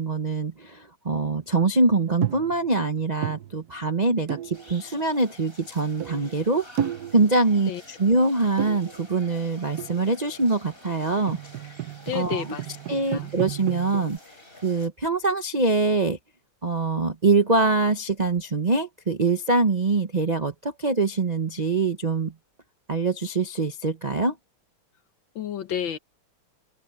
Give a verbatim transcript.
거는 어 정신 건강뿐만이 아니라 또 밤에 내가 깊은 수면에 들기 전 단계로 굉장히 네. 중요한 부분을 말씀을 해 주신 것 같아요. 어 네네. 혹시 맞습니다. 그러시면 그 평상시에 어 일과 시간 중에 그 일상이 대략 어떻게 되시는지 좀 알려주실 수 있을까요? 어 네.